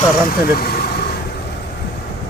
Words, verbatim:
Run